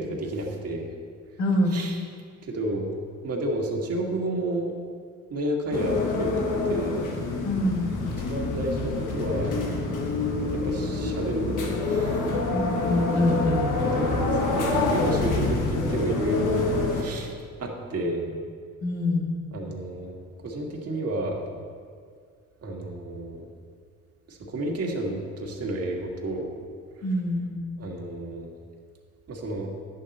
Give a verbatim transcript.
できなくて、うん、けど、まあ、でもその中国語もなんやかんやできるっていうのは、一番大事なことはやっぱしゃべることがあって、うん、あの個人的にはあのそのコミュニケーションとしての英語と、うん、あのまあ、その